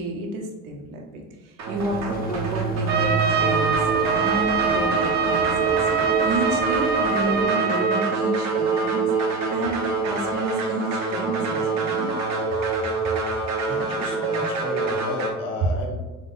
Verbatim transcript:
It is thin flapping. You want to open the trails. Each thing you open each comes and as well as each comes as well. Thank you so much for your help. Uh,